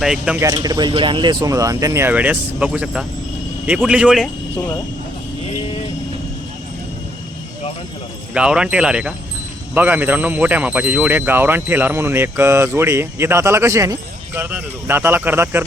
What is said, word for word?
एकदम गॅरंटेड बैल जोडे आणले सोंगदा आणि त्यांनी यावेळेस बघू शकता. हे कुठली जोड आहे सोंगदा? गावरान टेलार आहे का? बघा मित्रांनो, मोठ्या मापाची जोड आहे. गावरान टेलार म्हणून एक जोडी आहे. हे दाताला कशी आहे? दाताला करदात कर